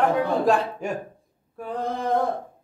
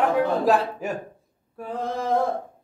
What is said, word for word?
Aku munggah. Ya. Ke